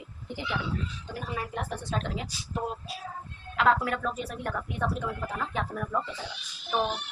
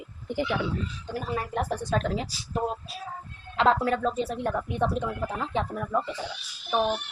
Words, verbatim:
ठीक है क्या? तो मेरा ऑनलाइन क्लास कल से स्टार्ट करेंगे। तो अब आपको मेरा ब्लॉग जैसा भी लगा प्लीज़ आप मुझे कमेंट में बताना कि आपको मेरा ब्लॉग कैसा लगा। तो